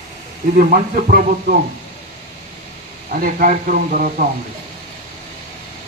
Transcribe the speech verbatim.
ఇది మంచి ప్రభుత్వం అనే కార్యక్రమం జరుగుతూ ఉంది.